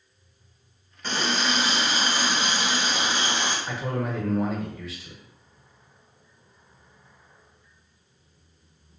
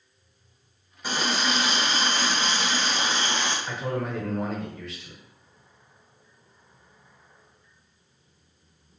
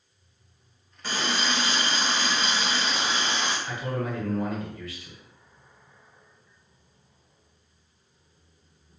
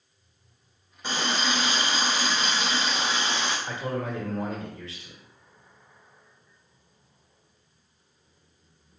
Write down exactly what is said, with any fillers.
I told him I didn't want to get used to it.